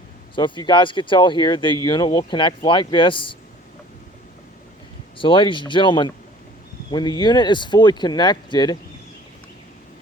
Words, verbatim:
So if you guys could tell here, the unit will connect like this. So ladies and gentlemen, when the unit is fully connected,